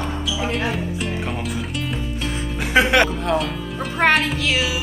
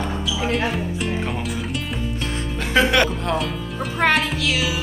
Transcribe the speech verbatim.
Come home soon. Welcome home. We're proud of you.